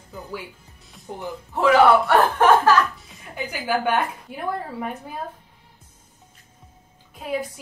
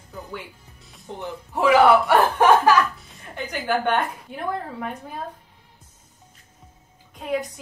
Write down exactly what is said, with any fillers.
Bro, wait. Hold up. Hold up. I take that back. You know what it reminds me of? K F C.